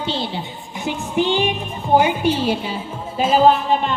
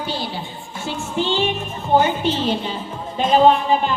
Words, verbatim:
sixteen, fourteen. Dalawang naman.